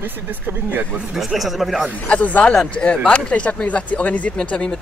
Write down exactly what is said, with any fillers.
ein bisschen diskriminiert, muss ich sagen. Du sprichst das immer wieder an. Also Saarland, äh, Wagenknecht hat mir gesagt, sie organisiert mir einen Termin mit